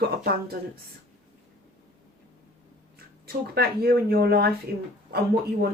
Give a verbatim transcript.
got abundance. Talk about you and your life in, and what you want